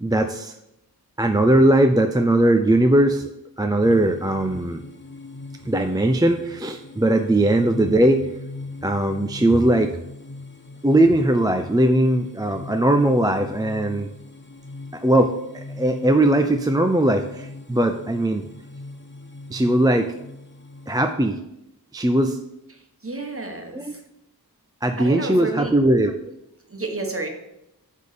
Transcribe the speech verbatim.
that's another life, that's another universe, another um, dimension. But at the end of the day, um, she was like living her life, living um, a normal life, and well, e- every life it's a normal life. But I mean, she was like happy. She was Yes. at the I end. She know. was For happy me, with it. yeah, yeah. Sorry.